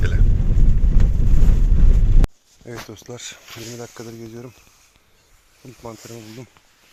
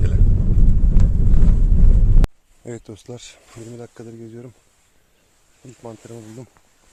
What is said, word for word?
Evet dostlar, yirmi dakikadır geziyorum. İlk mantarımı buldum.